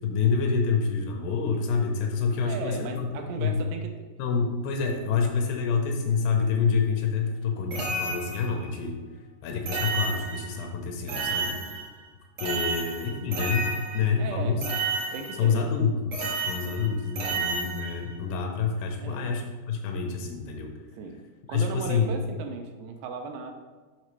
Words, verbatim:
Eu nem deveria ter um pedido de namoro, sabe? Etc. Só que eu acho que vai É, ser mas legal. a conversa tem que ter. Não, pois é, eu acho que vai ser legal ter sim, sabe? Teve um dia que a gente até tocou nisso e falou assim, ah não, a gente vai ter que deixar claro que isso está acontecendo, sabe? Porque, enfim, né? né? É, Vamos, tem que somos ter. adultos, somos adultos, então né, não dá pra ficar tipo, ah, acho que praticamente assim, entendeu? Sim. Mas Quando eu tipo namorei foi assim, assim também, tipo, não falava nada.